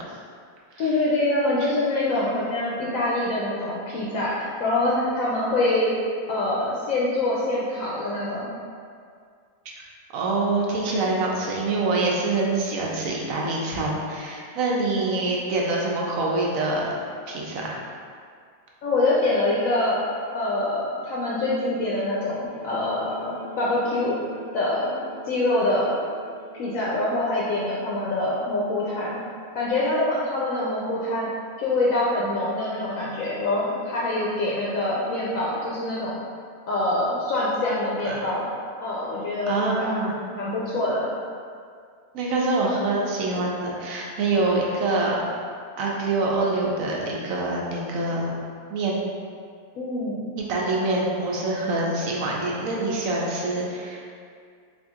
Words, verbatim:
对对对，他们就是那种好像意大利的那种披萨，然后他们会呃现做现烤的那种。哦，听起来很好吃，因为我也是很喜欢吃意大利餐。那你点了什么口味的披萨？那我就点了一个呃他们最经典的那种呃 barbecue 的鸡肉的披萨，然后还点了他们的蘑菇汤，感觉他们他们的蘑菇汤就味道很浓的那种感觉，然后他还有给那个面包，就是那种呃蒜香的面包，呃，我觉得蛮啊，蛮不错的。那个是我很喜欢的，还有一个 aglio olio 的一个那个面，嗯。意大利面，我是很喜欢。你那你喜欢吃